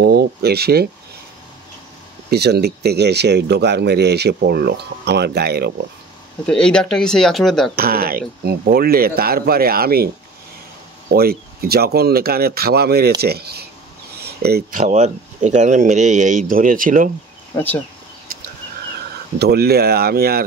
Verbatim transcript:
ও এসে পিছন দিক থেকে এসে ওই ডোকার মেরে এসে পড়লো আমার গায়ের ওপর। এই দাগটা কি সেই আঁচড়ের দাগ? হ্যাঁ, পড়লে তারপরে আমি ওই যখন এখানে থাবা মেরেছে, এই থাবা এখানে মেরে এই ধরেছিল। আচ্ছা, ধরলে আমি আর